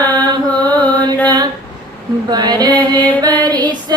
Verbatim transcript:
हो न बरह बरिस